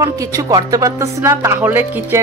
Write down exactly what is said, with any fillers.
কিছু করতে পারতেছি না, তাহলে কিচেন